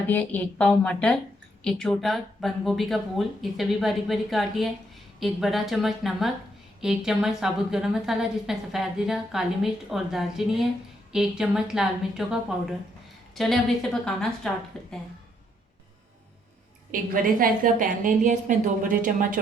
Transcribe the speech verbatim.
एक पाव मटर, एक छोटा बंद गोभी का फूल, इसे भी बारीक बारीक काट लिया है, एक बड़ा चम्मच नमक, एक चम्मच साबुत गरम मसाला जिसमें सफ़ेद जीरा, काली मिर्च और दालचीनी है, एक चम्मच लाल मिर्चों का पाउडर। चले अब इसे पकाना स्टार्ट करते हैं। एक बड़े साइज़ का पैन ले लिया, इसमें दो बड़े चम्मच